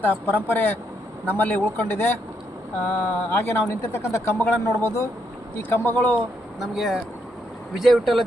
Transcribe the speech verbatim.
ಪರಂಪರೆ ನಮ್ಮಲ್ಲಿ ಉಳ್ಕೊಂಡಿದೆ. ಹಾಗೆ ನಾವು ನಿಂತಿರ್ತಕ್ಕಂಥ ಕಂಬಗಳನ್ನು ನೋಡ್ಬೋದು. ಈ ಕಂಬಗಳು ನಮಗೆ ವಿಜಯ ವಿಠ್ಠಲ